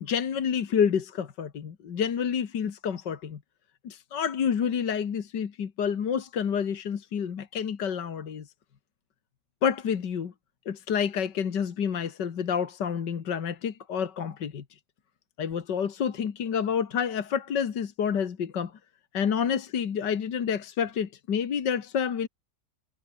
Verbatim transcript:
genuinely feel discomforting, genuinely feels comforting. It's not usually like this with people. Most conversations feel mechanical nowadays. But with you, it's like I can just be myself without sounding dramatic or complicated. I was also thinking about how effortless this bond has become. And honestly, I didn't expect it. Maybe that's why I'm